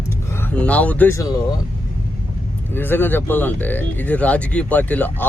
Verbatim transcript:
నా ఉద్దేశంలో నిజంగా చెప్పాలంటే ఇది రాజకీయ పార్టీల